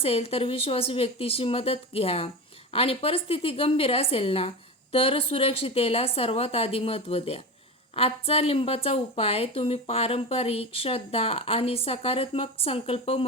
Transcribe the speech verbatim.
असेल तर विश्वासू व्यक्तीची मदत घ्या आणि परिस्थिती गंभीर असेल ना तर सुरक्षितेला सर्वात आधी महत्त्व द्या. आजचा लिंबाचा उपाय तुम्ही पारंपरिक श्रद्धा आणि सकारात्मक संकल्प